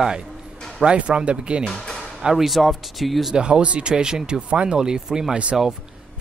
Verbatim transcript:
Right from the beginning, I resolved to use the whole situation to finally free myself